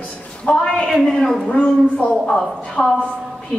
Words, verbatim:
I am in a room full of tough